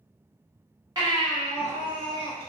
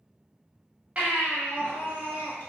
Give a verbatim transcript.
(no speech)